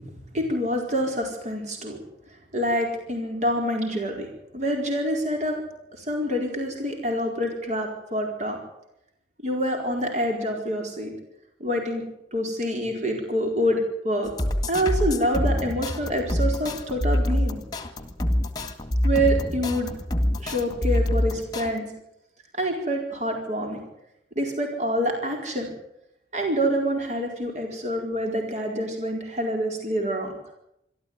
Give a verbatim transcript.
It was the suspense too, like in Tom and Jerry, where Jerry set up some ridiculously elaborate trap for Tom. You were on the edge of your seat, waiting to see if it could, would work. I also love the emotional episodes of Total Beam, where he would show care for his friends, and it felt heartwarming, despite all the action. And Doraemon had a few episodes where the gadgets went hilariously wrong.